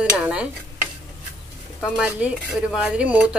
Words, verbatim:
ഇതിനാണ്. ഇപ്പം മല്ലി ഒരുമാതിരി മൂത്ത